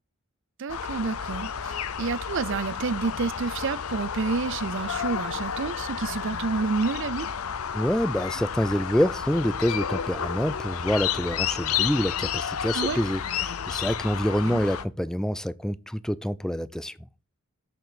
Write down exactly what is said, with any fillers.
D'accord, d'accord. Et à tout hasard, il y a peut-être des tests fiables pour repérer chez un chiot ou un chaton ceux qui supporteront le mieux la ville? Ouais, bah, certains éleveurs font des tests de tempérament pour voir la tolérance au bruit ou la capacité à Ah ouais? s'apaiser. Et c'est vrai que l'environnement et l'accompagnement, ça compte tout autant pour l'adaptation.